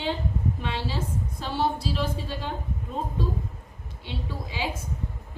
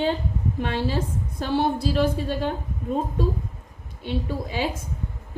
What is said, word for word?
minus sum of zeros की जगह root two into x